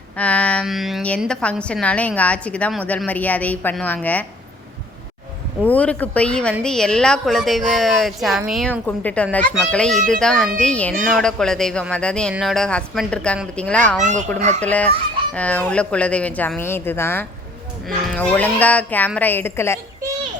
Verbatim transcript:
எந்த ஃபங்க்ஷன்னாலும் எங்கள் ஆச்சிக்கு தான் முதல் மரியாதை பண்ணுவாங்க. ஊருக்கு போய் வந்து எல்லா குலதெய்வ சாமியும் கும்பிட்டுட்டு வந்தாச்சு மக்களே. இதுதான் வந்து என்னோடய குலதெய்வம், அதாவது என்னோடய ஹஸ்பண்ட் இருக்காங்க பார்த்திங்களா, அவங்க குடும்பத்தில் உள்ள குலதெய்வ சாமி இதுதான். ஒழுங்காக கேமரா எடுக்கலை,